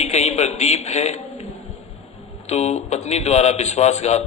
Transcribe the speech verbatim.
कहीं पर दीप है तो पत्नी द्वारा विश्वासघात